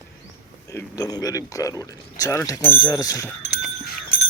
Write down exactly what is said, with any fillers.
एकदम गरीब कारवड आहे. चार ठिकाणी चार सड